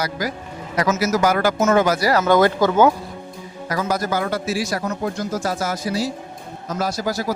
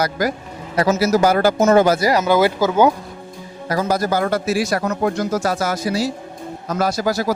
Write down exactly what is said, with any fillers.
লাগবে। এখন কিন্তু বারোটা পনেরো বাজে, আমরা ওয়েট করব। এখন বাজে বারোটা তিরিশ, এখনও পর্যন্ত চাচা আসেনি। আমরা আশেপাশে